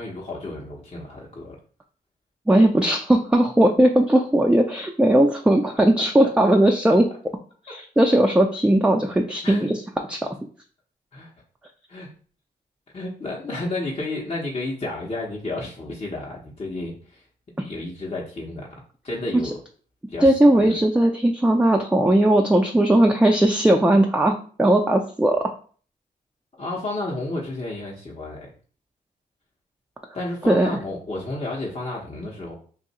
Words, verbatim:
关宇路好久也没有听到他的歌了。我也不知道他活跃不活跃，没有怎么关注他们的生活，就是有时候听到就会听一下这样子。那那那你可以，那你可以讲一下你比较熟悉的啊，你最近有一直在听的啊，真的有比较最近我一喜欢的。直在听方大同，因为我从初中就开始喜欢他，然后他死了。啊，方大同我之前也很喜欢哎，但是方大对，同，我从了解方大同的时候，